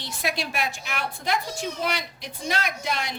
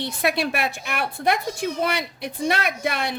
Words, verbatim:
the second batch out. So that's what you want. It's not done.